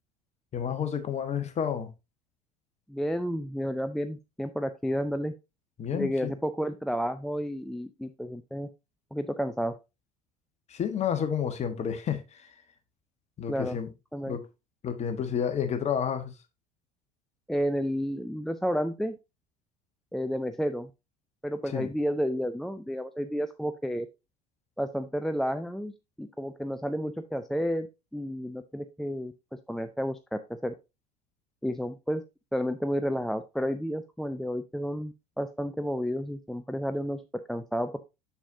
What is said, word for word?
¿Qué más, José? ¿Cómo has estado? Bien, yo ya bien, bien por aquí dándole. Bien, Llegué hace sí. poco del trabajo y, y, y pues siempre un poquito cansado. Sí, no, eso como siempre. Lo que Claro, siempre, también. lo, lo que siempre decía. ¿En qué trabajas? En el un restaurante eh, de mesero, pero pues hay Sí, días de días, ¿no? Digamos, hay días como que bastante relajados y como que no sale mucho que hacer y no tiene que pues ponerse a buscar qué hacer. Y son pues realmente muy relajados, pero hay días como el de hoy que son bastante movidos y siempre sale uno súper cansado